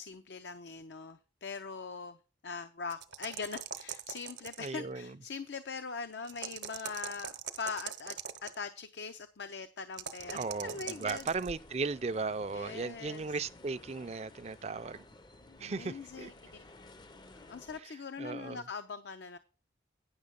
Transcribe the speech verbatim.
simple lang eh, no? Pero, ah, rock. Ay, gano'n. Simple pero, simple pero ano, may mga pa at, at attache case at maleta ng pera. Oo, oh, diba? Para may thrill, di ba? Oo, yes. yan, yan yung risk-taking na tinatawag. Ang sarap siguro na nakaabang ka na